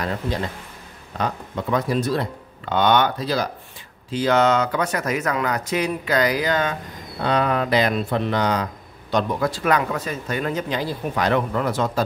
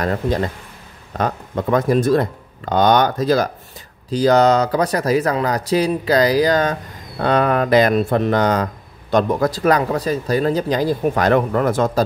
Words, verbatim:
nó không nhận này. Đó, và các bác nhấn giữ này. Đó, thấy chưa ạ? Thì uh, các bác sẽ thấy rằng là trên cái uh, đèn phần uh, toàn bộ các chức năng các bác sẽ thấy nó nhấp nháy nhưng không phải đâu, đó là do tần